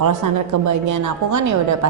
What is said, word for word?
Kalau standar kebahagiaan aku kan ya udah